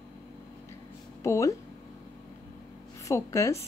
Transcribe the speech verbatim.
pole, focus,